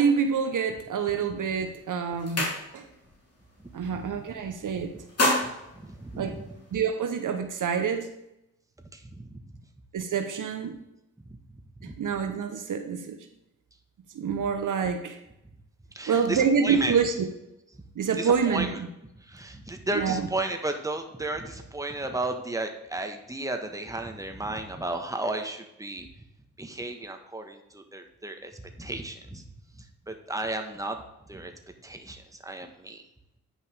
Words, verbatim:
think people get a little bit, um, how, how can I say it? Like the opposite of excited, deception. No, it's not dece- deception. It's more like, well, they get Disappointment. implicit. Disappointment. Disappointment. They're Yeah. disappointed, but though they're disappointed about the i- idea that they had in their mind about how I should be behaving according to their, their expectations. But I am not their expectations. I am me.